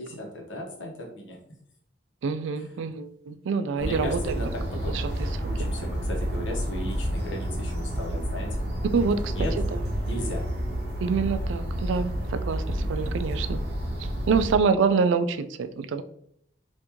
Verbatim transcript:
Десятое, да, отстаньте от меня. Мгм, мгм. Ну да, или Мне кажется, работай именно так как мы в высшие сроки. учимся мы, кстати говоря, свои личные границы еще выставлять, знаете. Ну вот, Нет, кстати, да. нельзя. Именно так. Да, согласна с вами, конечно. Ну, самое главное научиться этому.